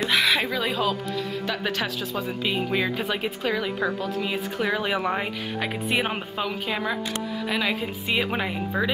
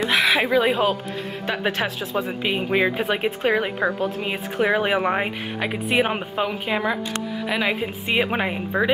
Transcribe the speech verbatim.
I really hope that the test just wasn't being weird, because like it's clearly purple to me. It's clearly a line. I could see it on the phone camera, and I can see it when I invert it.